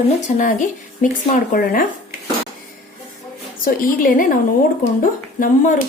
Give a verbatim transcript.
ಚೆನ್ನಾಗಿ ಮಿಕ್ಸ್ ಮಾಡ್ಕೊಳ್ಳೋಣ. ಸೊ ಈಗಲೇ ನಾವು ನೋಡಿಕೊಂಡು ನಮ್ಮ